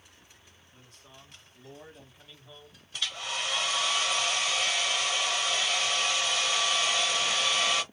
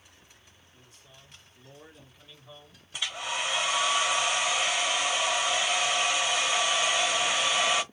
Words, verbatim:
in the song, Lord, I'm Coming Home.